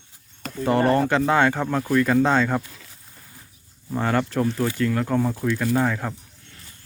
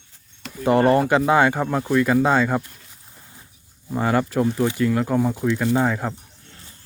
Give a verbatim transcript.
ต่อรองกันได้ครับมาคุยกันได้ครับมารับชมตัวจริงแล้วก็มาคุยกันได้ครับ